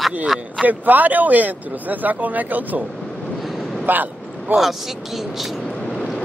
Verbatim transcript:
Você para, eu entro. Você sabe como é que eu sou. Fala. Ó, seguinte.